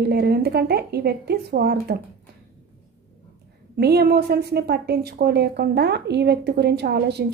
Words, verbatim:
లేరు, ఎందుకంటే ఈ వ్యక్తి స్వార్థం. మీ ఎమోషన్స్ని పట్టించుకోలేకుండా ఈ వ్యక్తి గురించి ఆలోచించు